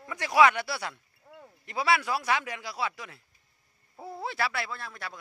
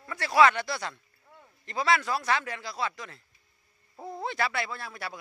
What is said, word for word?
มันจะคลอดแล้วตัวสันอีกประมาณสองสามเดือนก็คลอดตัวนี่โอ้ยจับได้เพราะยังไม่จับ